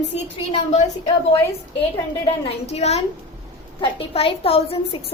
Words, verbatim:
See three numbers here, boys. eight hundred ninety-one, thirty-five thousand six